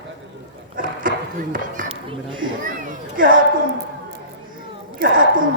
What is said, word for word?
क्या तुम क्या तुम